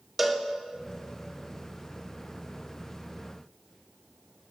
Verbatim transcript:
(no speech)